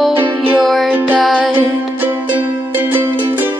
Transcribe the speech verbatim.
you're dead.